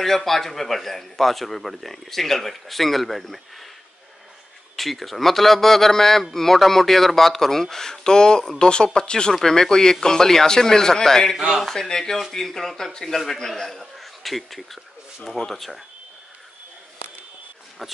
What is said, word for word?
जो पाँच रुपये बढ़ जाएंगे, पाँच रुपये बढ़ जाएंगे सिंगल बेड का, सिंगल बेड में। ठीक है सर, मतलब अगर मैं मोटा मोटी अगर बात करूं तो दो सौ पच्चीस रुपए में कोई एक कंबल यहाँ से मिल सकता है, डेढ़ किलो से लेके और तीन किलो तक सिंगल बेड मिल जाएगा। ठीक ठीक सर, बहुत अच्छा है।